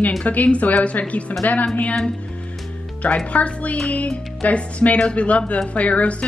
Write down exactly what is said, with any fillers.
and cooking, so we always try to keep some of that on hand. Dried parsley, diced tomatoes. We love the fire roasted